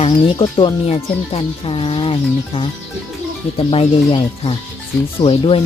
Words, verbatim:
อย่างนี้ก็ตัวเมียเช่นกันค่ะเห็นไหมคะมีแต่ใบใหญ่ๆค่ะสีสวยด้วย